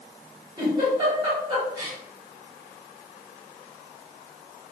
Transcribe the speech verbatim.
(no speech)